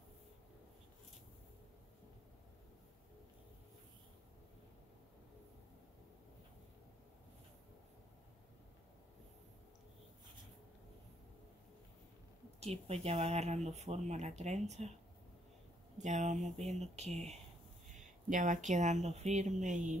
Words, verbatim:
Aquí pues ya va agarrando forma la trenza. Ya vamos viendo que ya va quedando firme y